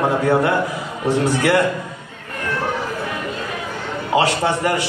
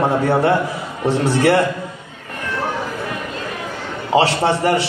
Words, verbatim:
Mana bu yoqda o'zimizga oshpazlar